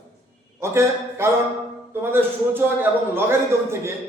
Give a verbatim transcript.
ওকে, কারণ তোমাদের সূচক এবং লগারিদম থেকে